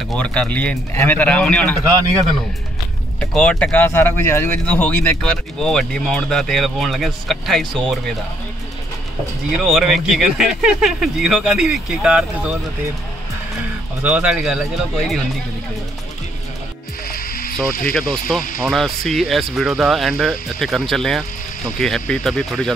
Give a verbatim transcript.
ਟਕੋਰ ਕਰ ਲਈਏ ਐਵੇਂ ਤਾਂ ਆਰਾਮ ਨਹੀਂ ਹੋਣਾ ਟਕਾ ਨਹੀਂਗਾ ਤੈਨੂੰ ਟਕੋਰ ਟਕਾ ਸਾਰਾ ਕੁਝ ਆ ਜਾਊਗਾ ਜਦੋਂ ਹੋ ਗਈ ਤਾਂ ਇੱਕ ਵਾਰ ਬਹੁਤ ਵੱਡੀ ਅਮਾਊਂਟ ਦਾ ਤੇਲ ਪਾਉਣ ਲੱਗੇ ਇਕੱਠਾ ਹੀ ਸੌ ਰੁਪਏ ਦਾ जीरो और वेखी कहते जीरो का नहीं वेखी कार से सौ तेल अफसोस वाली गल है चलो कोई नहीं होंगी कभी सो ठीक है दोस्तों हम असी इस वीडियो का एंड इत्थे करन चले हैं क्योंकि हैप्पी तबीयत थोड़ी